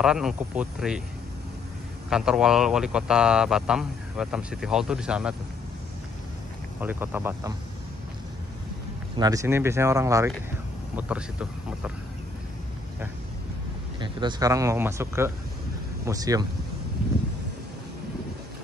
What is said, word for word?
Engku Putri, kantor wal wali kota Batam, Batam City Hall tuh di sana tuh, wali kota Batam. Nah di sini biasanya orang lari muter situ, muter. Ya. Oke, kita sekarang mau masuk ke museum.